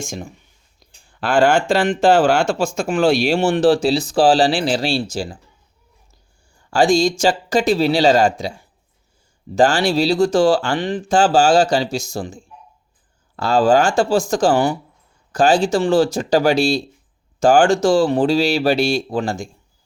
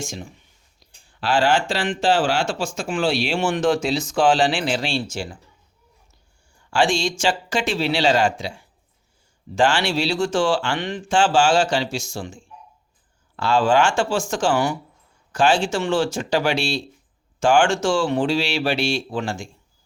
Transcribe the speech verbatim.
చేశాను. ఆ రాత్రంతా వ్రాత పుస్తకంలో ఏముందో తెలుసుకోవాలని నిర్ణయించాను. అది చక్కటి వెన్నెల రాత్రి. దాని వెలుగుతో అంతా బాగా కనిపిస్తుంది. ఆ వ్రాత పుస్తకం కాగితంలో చుట్టబడి తాడుతో ముడివేయబడి ఉన్నది.